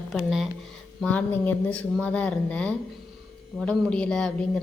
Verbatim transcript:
பண்ணேன். மார்னிங் இருந்து சும்மா தான் இருந்தேன். உடம்பு முடியலை அப்படிங்கிற